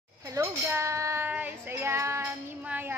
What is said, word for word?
Hello guys! Ayan, ni Maya.